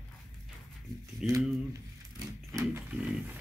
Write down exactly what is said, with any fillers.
Do, do, do, do.